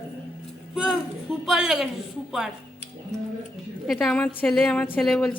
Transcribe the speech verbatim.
Super লেগেছে, super. এটা আমার ছেলে আমার ছেলে বলছে